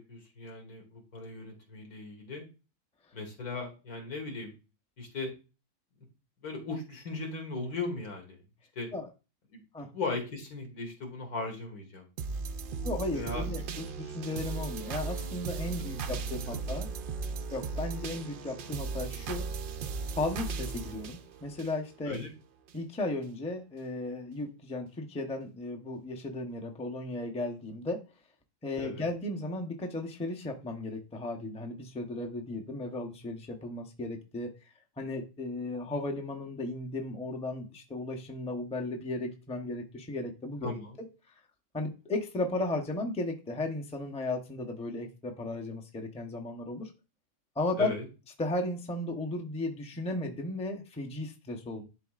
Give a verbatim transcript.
Yapıyorsun yani bu para yönetimiyle ilgili? Mesela, yani, ne bileyim, işte, böyle uç düşüncelerin oluyor mu yani? İşte, Ya Hah. bu ay kesinlikle, işte, bunu harcamayacağım Yo, hayır, veya öyle uç düşüncelerim olmuyor. Yani, aslında en büyük yaptığım hata Yok, bence en büyük yaptığım hata şu: Fazla strese giriyorum. Mesela, işte, Öyle mi? iki ay önce, eee, yurt dışı, yani, Türkiye'den, eee, bu yaşadığım yere, Polonya'ya geldiğimde, eee, Evet. geldiğim zaman birkaç alışveriş yapmam gerekti hâliyle. Hani, bir süredir evde değildim, eve alışveriş yapılması gerekti. Hani, eee, havalimanında indim, oradan, işte, ulaşımla, Uber'le bir yere gitmem gerekti, şu gerekti, bu Tamam. gerekti. Hani, ekstra para harcamam gerekti. Her insanın hayatında da böyle ekstra para harcaması gereken zamanlar olur. Ama ben, Evet. işte, her insanda olur diye düşünemedim ve feci stres oldum.